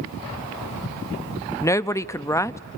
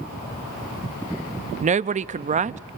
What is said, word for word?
Nobody could write.